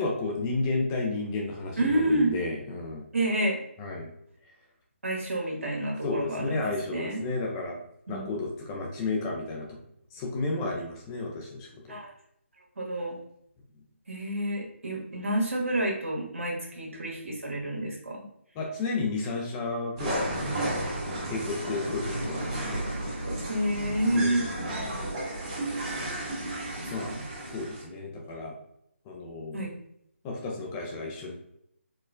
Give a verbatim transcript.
はこう人間対人間の話になるんで、うん、ええはい、相性みたいなところがあるんですね。そうですね、相性ですね。だから仲人っていうか、まあ、知名感みたいなと側面もありますね、私の仕事は。あ、なるほど。ええよ何社ぐらいと毎月取引されるんですか？まあ、常にに、さん社ぐらい提供しているプロジェクトがあへるんで、えまあ、そうですね。だから、あの、はい。まあ、ふたつの会社が一緒